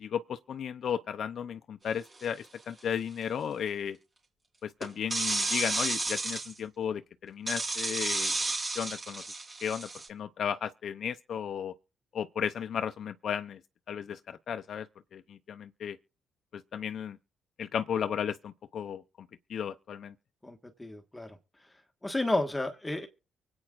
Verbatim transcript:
sigo posponiendo o tardándome en juntar esta esta cantidad de dinero, eh, pues también digan: "Oye, ya tienes un tiempo de que terminaste, ¿qué onda con los qué onda? ¿Por qué no trabajaste en esto?". O o por esa misma razón me puedan, este, tal vez descartar, ¿sabes? Porque definitivamente, pues también el campo laboral está un poco competido actualmente. Competido, claro. O sí, no, o sea, eh